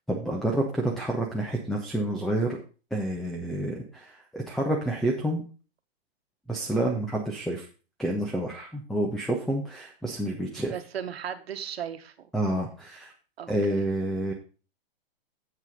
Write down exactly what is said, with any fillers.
طب أجرّب كده أتحرّك ناحية نَفْسي وأنا صغير، آآ اتحرّك ناحيتهم بس لقى إن ما حدّش شايفه، كإنه شبح، هو بيشوفهم بس مش بيتشاف. بس ما حدش شايفه. آه. أوكي. آآ